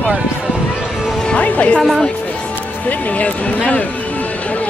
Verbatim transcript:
Parks and my place tamam. Is like this. Sydney has no.